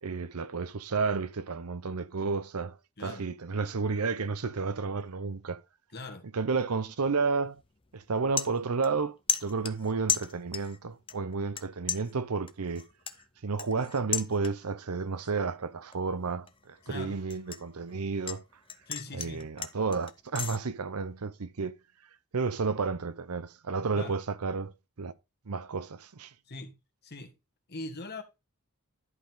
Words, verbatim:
eh, la podés usar, viste, para un montón de cosas, Claro, y tenés la seguridad de que no se te va a trabar nunca. claro. En cambio, la consola está buena por otro lado, yo creo que es muy de entretenimiento, muy, muy de entretenimiento porque si no jugás también puedes acceder, no sé, a las plataformas de Claro. streaming, de contenido, Sí, sí, sí. eh, a todas, básicamente, así que creo que es solo para entretenerse. A la otra le Claro. puedes sacar la- más cosas. Sí, sí. Y yo la